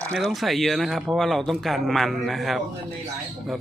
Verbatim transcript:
ไม่ต้องใส่เยอะนะครับเพราะว่าเราต้องการมันนะครับเรา